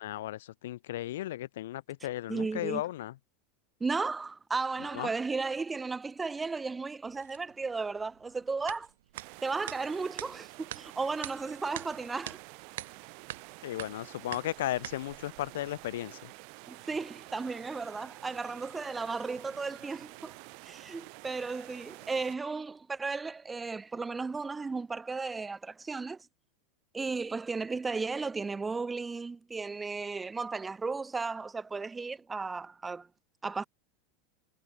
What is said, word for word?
Ahora, eso está increíble que tenga una pista de hielo. Nunca he ido a Sí. una. ¿No? Ah, bueno, No. puedes ir ahí, tiene una pista de hielo y es muy, o sea, es divertido, de verdad. O sea, tú vas, te vas a caer mucho, o bueno, no sé si sabes patinar. Y bueno, supongo que caerse mucho es parte de la experiencia. Sí, también es verdad, agarrándose de la barrita todo el tiempo. Pero sí, es un, pero él, eh, por lo menos Dunas es un parque de atracciones y pues tiene pista de hielo, tiene bowling, tiene montañas rusas, o sea, puedes ir a, a, a